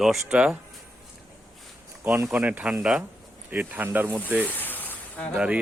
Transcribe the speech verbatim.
দশটা কনকনে ঠান্ডা, এই ঠান্ডার মধ্যে দাঁড়িয়ে